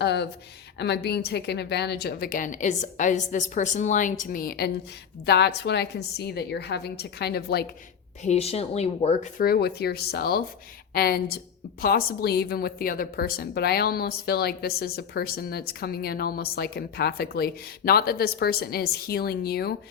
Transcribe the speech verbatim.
of, am I being taken advantage of again? Is, is this person lying to me? And that's what I can see that you're having to kind of like patiently work through with yourself and possibly even with the other person. But I almost feel like this is a person that's coming in almost like empathically. Not that this person is healing you,